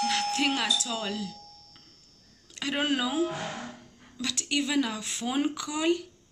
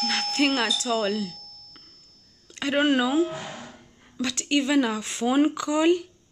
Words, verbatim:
Nothing at all. I don't know. But even a phone call,